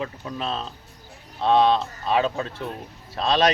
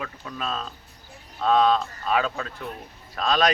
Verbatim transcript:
పట్టుకున్న ఆ ఆడపడుచు చాలా